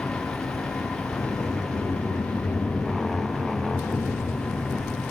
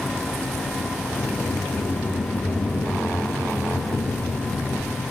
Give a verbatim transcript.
(no speech)